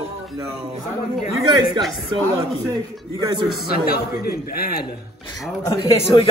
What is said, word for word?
No. You guys got so lucky. You guys are so lucky. I thought we were doing bad. Okay, so we got